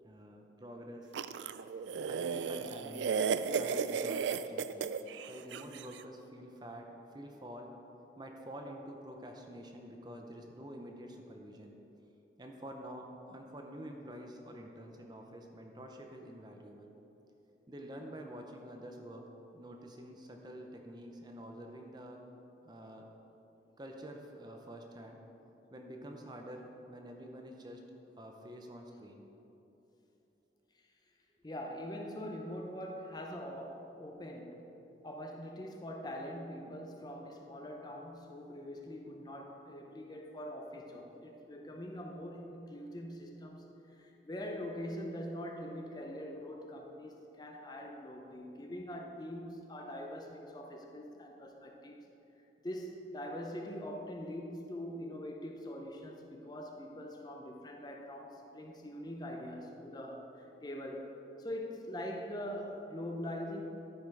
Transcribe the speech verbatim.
uh, progress agriculture and infrastructure opportunities. While remote workers feel fat, feel fall, might fall into procrastination because there is no immediate supervision. And for now, and for new employees or interns in office, mentorship is invaluable. They learn by watching others work, noticing subtle techniques, and observing the uh, culture uh, firsthand. When becomes harder when everyone is just a face on screen. Yeah, even so, remote work has a, opened opportunities for talent peoples from smaller towns who previously could not replicate for office jobs. It's becoming a more inclusive systems where location does not limit career growth. Companies can hire globally, giving our teams a diverse mix of skills and perspectives. This diversity often leads to innovative solutions because people from different backgrounds brings unique ideas to the table. So it's like uh, globalizing